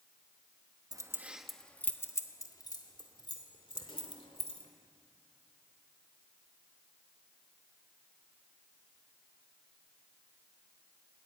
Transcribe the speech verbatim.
(no speech)